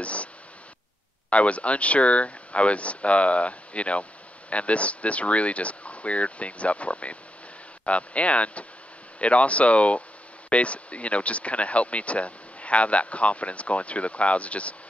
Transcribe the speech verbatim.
I was unsure. I was, uh, you know, and this this really just cleared things up for me, um, and it also, base, you know, just kind of helped me to have that confidence going through the clouds. Just